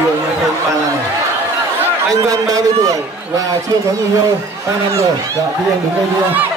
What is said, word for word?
Người nhà thôn Pà. Anh Văn ba mươi tuổi và chưa có người yêu ba năm rồi. Dạ, thì em đứng đây đi.